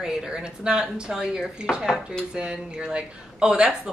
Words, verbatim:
narrator, and it's not until you're a few chapters in you're like, oh, that's the